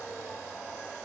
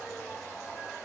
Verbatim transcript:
(no speech)